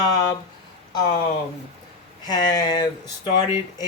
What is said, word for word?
um, have started a